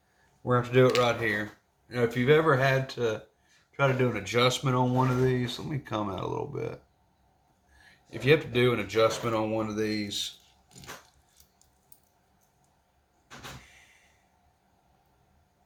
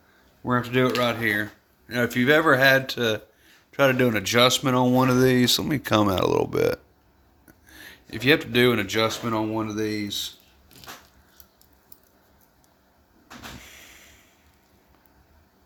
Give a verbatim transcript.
we're going to have to do it right here. Now, if you've ever had to try to do an adjustment on one of these, let me come out a little bit. If you have to do an adjustment on one of these,